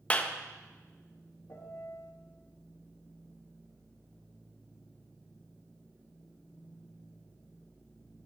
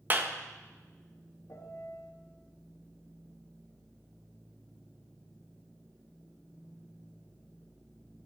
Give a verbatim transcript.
(no speech)